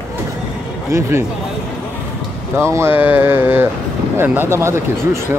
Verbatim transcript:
Enfim, então é, é nada mais do que justo, né?